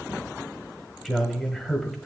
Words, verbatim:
Johnny and Herbert